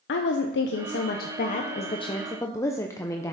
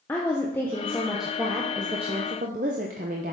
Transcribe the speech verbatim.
I wasn't thinking so much of that as the chance of a blizzard coming down.